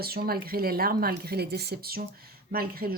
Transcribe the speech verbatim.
Malgré les larmes, malgré les déceptions, malgré le